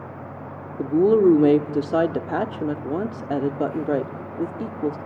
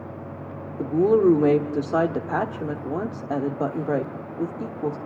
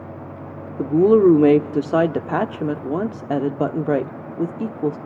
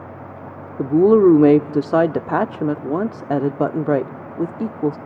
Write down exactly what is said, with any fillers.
The Boolooroo may decide to patch him at once. Edit button right with equals.